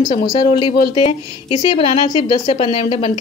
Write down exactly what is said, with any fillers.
Samosa role ही बोलते हैं। इसे बनाना सिर्फ दस से पंद्रह मिनट में बन